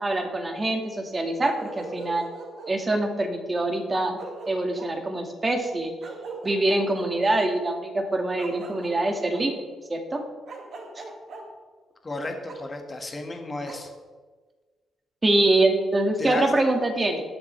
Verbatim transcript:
hablar con la gente, socializar, porque al final eso nos permitió ahorita evolucionar como especie, vivir en comunidad, y la única forma de vivir en comunidad es ser libre, ¿cierto? Correcto, correcto, así mismo es. Sí, entonces, ¿qué otra pregunta tiene?